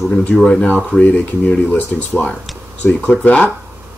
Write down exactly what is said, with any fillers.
we're going to do right now, create a community listings flyer. So you click that,